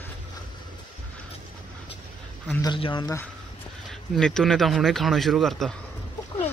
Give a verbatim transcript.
अंदर जान दा। नीतू ने तो हुणे खाना शुरू करता।